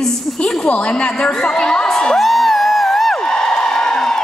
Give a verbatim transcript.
is equal and that they're fucking awesome.